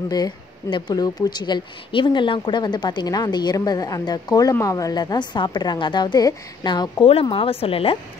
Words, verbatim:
இந்த புழு பூச்சிகள் இவங்கெல்லாம் கூட வந்து பார்த்திங்கன்னா அந்த எறும்பை அந்த கோல மாவில் தான் சாப்பிட்றாங்க. அதாவது நான் கோல மாவை சொல்லலை,